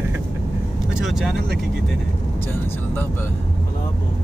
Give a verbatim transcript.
ਅੱਛਾ ਚੈਨਲ ਲੱਗੀ ਕਿਤੇ ਨੇ ਚੈਨਲ ਚੱਲਦਾ ਪਿਆ